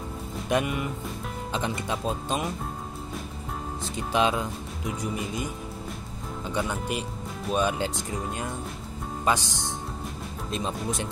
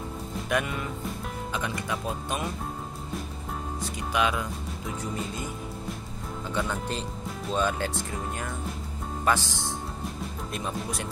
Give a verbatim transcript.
dan akan kita potong sekitar tujuh mili agar nanti buat LED screw-nya pas lima puluh sentimeter.